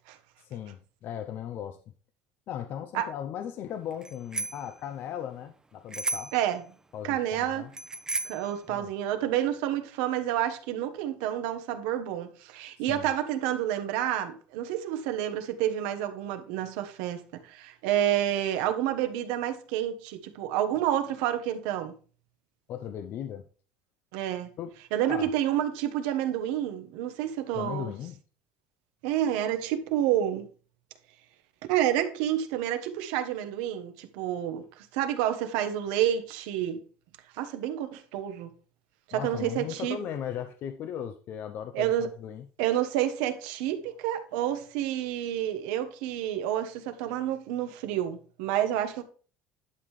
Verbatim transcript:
Sim, é, eu também não gosto. Não, então são ah, mas assim, fica bom com ah, canela, né? Dá pra botar. É, canela, canela, os pauzinhos. Eu também não sou muito fã, mas eu acho que no quentão dá um sabor bom. E Sim. eu tava tentando lembrar, não sei se você lembra, se teve mais alguma na sua festa, é, alguma bebida mais quente, tipo, alguma outra fora o quentão. Outra bebida? É. Eu lembro ah. que tem uma tipo de amendoim, não sei se eu tô... Amendoim? É, era tipo... Cara, era quente também, era tipo chá de amendoim, tipo... Sabe igual você faz o leite? Nossa, bem gostoso. Só Nossa, que eu não sei se é típica... também, mas já fiquei curioso, porque eu adoro eu não, amendoim. Eu não sei se é típica ou se eu que... Ou se você toma no, no frio, mas eu acho que eu